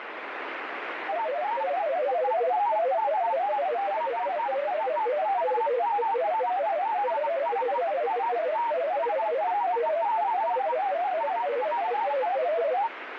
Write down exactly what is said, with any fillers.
(no speech)